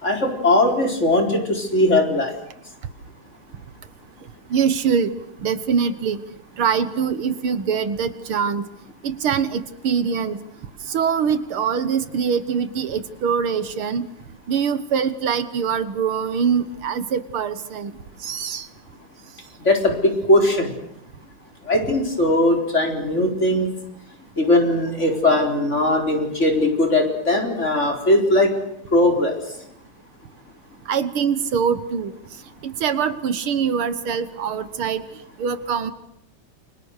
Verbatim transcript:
I have always wanted to see her live. You should definitely try to if you get the chance. It's an experience. So with all this creativity exploration, do you felt like you are growing as a person? That's a big question. I think so. Trying new things, even if I'm not immediately good at them, uh, feels like progress. I think so too. It's about pushing yourself outside your comfort